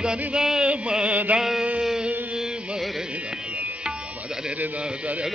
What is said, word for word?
దని ద మ ద మ రే ద మ ద రే ద ద